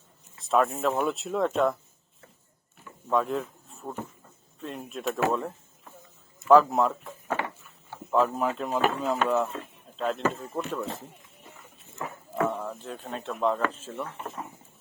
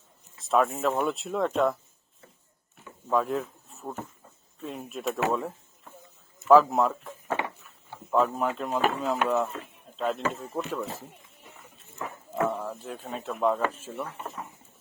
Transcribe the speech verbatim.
স্টার্টিংটা ভালো ছিল, একটা বাঘের ফুটপ্রিন্ট যেটাকে বলে পাগ মার্ক, পাগ মার্কের মাধ্যমে আমরা একটা আইডেন্টিফাই করতে পারছি যে এখানে একটা বাঘ আসছিল।